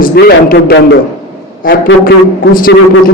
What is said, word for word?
অন্তর্দ্বন্দ্ব এক পক্ষে কুষ্ঠের প্রতি